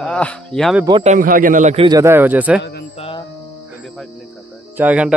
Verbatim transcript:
यहाँ पे बहुत टाइम खा गया ना, लकड़ी ज्यादा है वजह से। चार घंटा